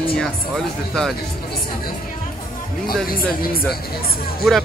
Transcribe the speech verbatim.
Olha os detalhes. Linda, linda, linda. Pura